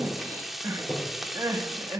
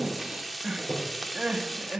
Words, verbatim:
(no speech)